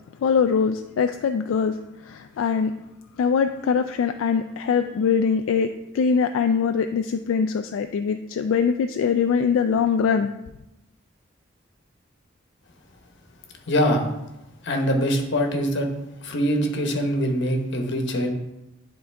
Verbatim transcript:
follow rules, respect girls, and avoid corruption and help building a cleaner and more disciplined society which benefits everyone in the long run. Yeah, and the best part is that free education will make every child